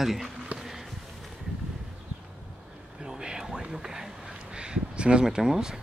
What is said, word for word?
Nadie. Pero ve, güey, ¿o qué? ¿Si nos metemos?